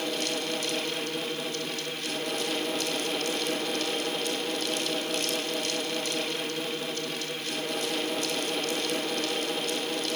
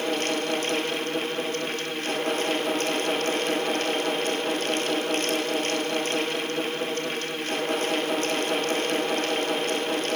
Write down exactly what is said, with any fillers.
(no speech)